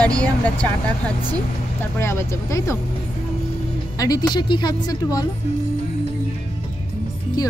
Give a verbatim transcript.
দাঁড়িয়ে আমরা চাটা খাচ্ছি, তারপরে আবার যাবো, তাই তো? আর রীতিশা কি খাচ্ছে একটু বলো। কি